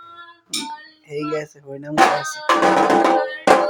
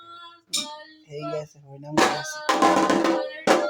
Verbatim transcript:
এই গেছে হরিনাম গাছে